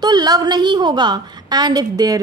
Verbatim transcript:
तो लव नहीं होगा, एंड इफ देयर